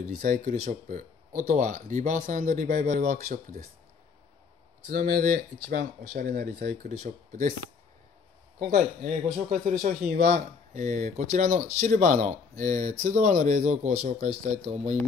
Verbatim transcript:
リサイクルショップ音はリバース&リバイバルワークショップです。宇都宮で一番おしゃれなリサイクルショップです。今回、えー、ご紹介する商品は、えー、こちらのシルバーの、えー、ツードアの冷蔵庫を紹介したいと思います。